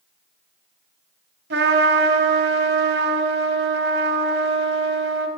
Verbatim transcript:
(no speech)